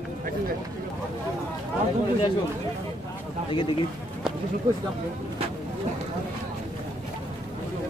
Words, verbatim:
দেখি দেখি